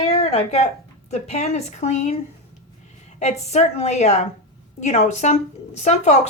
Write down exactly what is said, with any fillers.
there, and I've got, the pen is clean. It's certainly, uh, you know, some, some folks